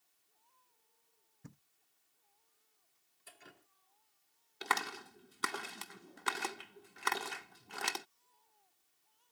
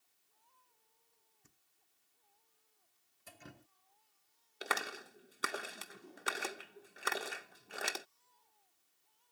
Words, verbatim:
(no speech)